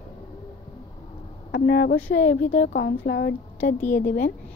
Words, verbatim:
আপনারা অবশ্যই এর ভিতরে কর্নফ্লাওয়ারটা দিয়ে দেবেন